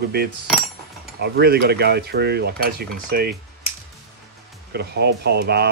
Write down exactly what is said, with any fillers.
bits. I've really got to go through, like as you can see, got a whole pile of